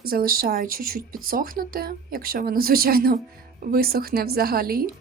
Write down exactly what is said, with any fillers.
залишаю чуть-чуть підсохнути, якщо воно, звичайно, висохне взагалі.